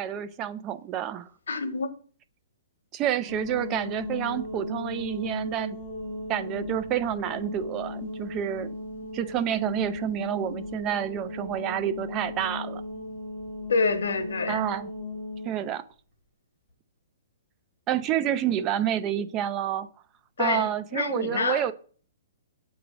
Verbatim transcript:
都是相同的。确实就是感觉非常普通的一天，但感觉就是非常难得，就是这侧面可能也说明了我们现在的这种生活压力都太大了。对对对。哎，是的。呃，这就是你完美的一天喽。对，呃，其实那我觉得我你呢？有